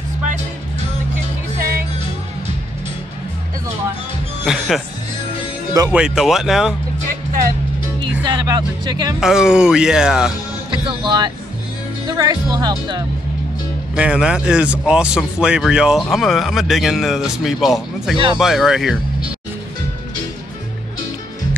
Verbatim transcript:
Spicy, the kimchi thing is a lot. The, wait, the what now? The kick that he said about the chicken. Oh, yeah. It's a lot. The rice will help, though. Man, that is awesome flavor, y'all. I'm gonna I'm gonna dig into this meatball. I'm gonna take yeah. a little bite right here.